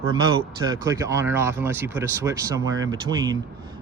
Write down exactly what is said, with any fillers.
remote to click it on and off unless you put a switch somewhere in between.